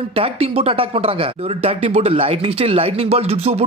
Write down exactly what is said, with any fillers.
Talk team போட்டு attack பண்றாங்க. ஒரு டாக் டீம் போட்டு லைட்னிங் ஸ்டைல் லைட்னிங் பால் ஜுட்ஸு